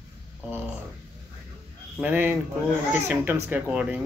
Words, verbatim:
और मैंने इनको इनके सिम्टम्स के अकॉर्डिंग